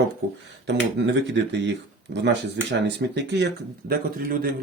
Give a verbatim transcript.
Тому не викидайте їх в наші звичайні смітники, як декотрі люди